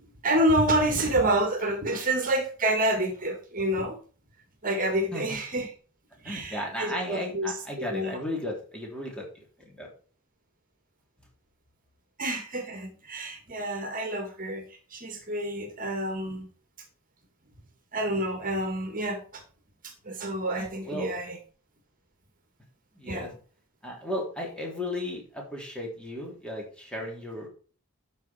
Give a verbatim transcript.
I don't know what is it about, but it feels like kind of addictive, you know, like addicting. Yeah, and I, I, I, I I got it. I really got, I really got you in that. Yeah, I love her. She's great. Um, I don't know. Um, yeah. So I think Well, A I. Yeah. yeah. Uh, well, I, I really appreciate you, yeah, like sharing your